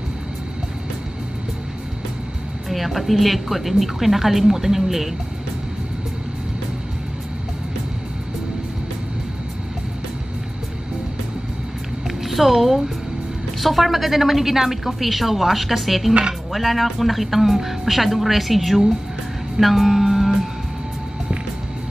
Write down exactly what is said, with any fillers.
Ayan, pati leg ko. Hindi ko kinakalimutan yung leg. So, so far maganda naman yung ginamit kong facial wash kasi tingnan nyo, wala na akong nakitang masyadong residue ng